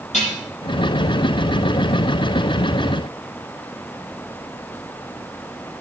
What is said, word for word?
(no speech)